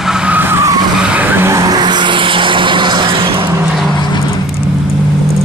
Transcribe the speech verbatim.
(no speech)